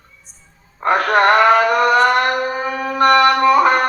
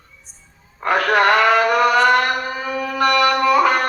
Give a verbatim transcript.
أشهد أن